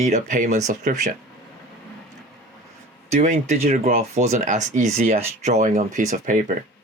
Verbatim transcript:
need a payment subscription. Doing digital graph wasn't as easy as drawing on a piece of paper.